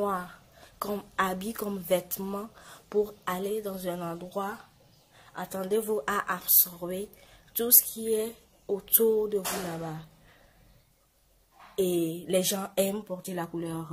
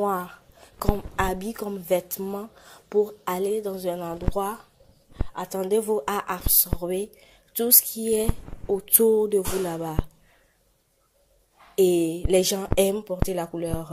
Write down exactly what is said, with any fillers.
noir comme habit, comme vêtement pour aller dans un endroit. Attendez-vous à absorber tout ce qui est autour de vous là-bas. Et les gens aiment porter la couleur